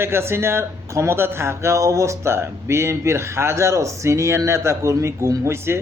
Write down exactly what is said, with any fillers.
শেখ হাসিনার ক্ষমতা থাকা অবস্থায় বিএনপির হাজারো সিনিয়র নেতা কর্মী গুম হয়েছে।